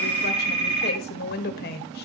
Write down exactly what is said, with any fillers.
reflection of your face in the window pane.